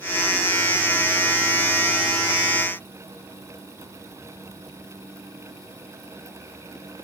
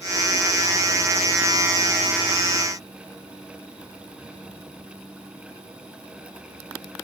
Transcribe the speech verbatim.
(no speech)